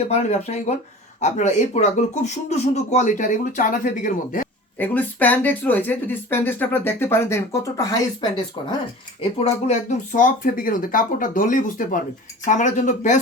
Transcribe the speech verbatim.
পারেন ব্যবসায়ীগণ আপনারা এই প্রোডাক্টগুলো খুব সুন্দর সুন্দর কোয়ালিটির, এগুলো চায়না ফেব্রিকের মধ্যে, এগুলো স্প্যান্ডেক্স রয়েছে। যদি স্প্যান্ডেক্সটা আপনারা দেখতে পারেন, দেখেন কতটা হাই স্প্যান্ডেক্স করা। হ্যাঁ, এই প্রোডাক্টগুলো একদম সফট ফেব্রিকের মধ্যে, কাপড়টা ধরলেই বুঝতে পারবেন। সামারের জন্য বেস্ট